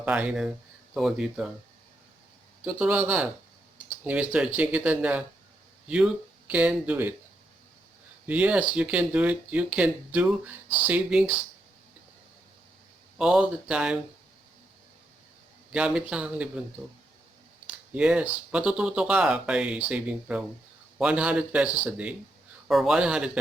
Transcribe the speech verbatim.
página tungkol dito. Tuturuan ka ni Mister Ching kita na you can do it. Yes, you can do it. You can do savings all the time. Gamit lang ang librong to. Yes, matututo ka kay saving from one hundred pesos a day or one hundred